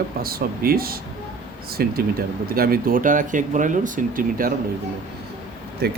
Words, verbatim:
পাঁচশো বিশ সেন্টিমিটার গতিকে আমি দুটা রাখি একবাৰ লওঁ সেন্টিমিটাৰ লৈ গ'লোঁ